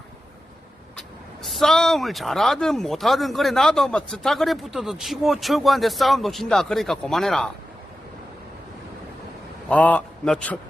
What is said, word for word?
싸움을 잘하든 못하든 그래 나도 막 스타크래프트도 치고 철구한테 싸움 놓친다 그러니까 그만해라. 아, 나 철,